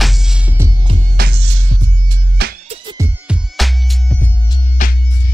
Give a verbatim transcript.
(no speech)